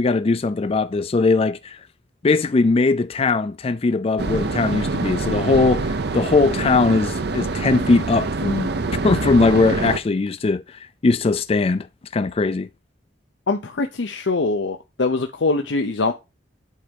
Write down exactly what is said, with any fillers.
we got to do something about this. So they like basically made the town ten feet above where the town used to be. So the whole the whole town is is ten feet up from from like where it actually used to used to stand. It's kind of crazy. I'm pretty sure there was a Call of Duty Zom